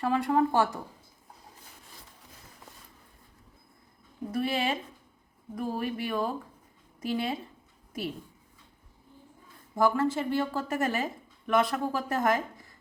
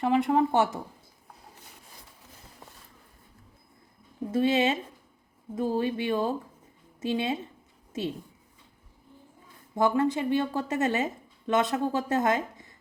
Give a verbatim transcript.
সমান সমান কত? দুইয়ের দুই বিয়োগ তিনের তিন। ভগ্নাংশের বিয়োগ করতে গেলে লসাগু করতে হয়,